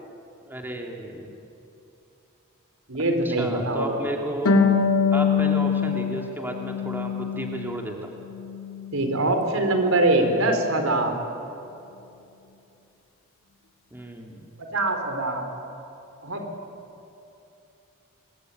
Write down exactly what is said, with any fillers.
अरे! ये तो नहीं अच्छा, पता तो आप मेरे को होगा। आप पहले ऑप्शन दीजिए, उसके बाद मैं थोड़ा बुद्धि पे जोर देता हूँ। ठीक है, ऑप्शन नंबर एक दस हजार, हुँ। पचास हजार, बहुत